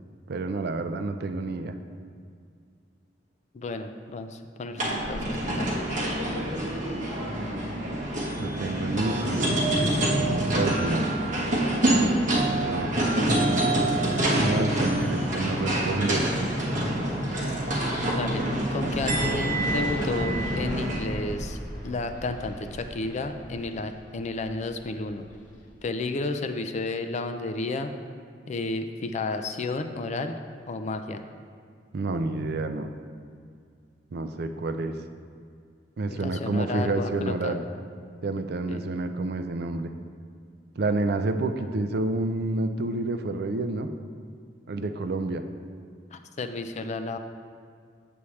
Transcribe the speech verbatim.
pero no, la verdad no tengo ni idea. Bueno, vamos a poner sus cosas. No tengo ni También con que antes de- debutó en inglés la cantante Shakira en el, a- en el año dos mil uno. Peligro, servicio de lavandería, eh, fijación oral o magia. No, ni idea, no. No sé cuál es. Me suena Fijación como oral, voy a fijación colocar. oral. Y a mí también me Sí. suena como ese nombre. La nena hace poquito hizo un tour y le fue re bien, ¿no? El de Colombia. Servicio a la